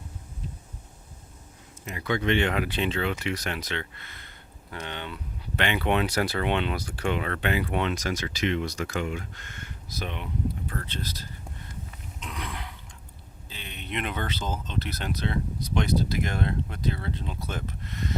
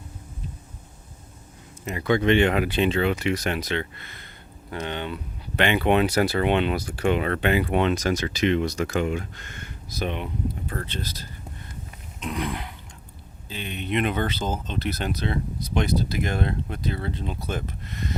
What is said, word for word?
Yeah, a quick video how to change your O two sensor. Um, bank one sensor one was the code, or bank one sensor two was the code. So I purchased a universal O two sensor, spliced it together with the original clip.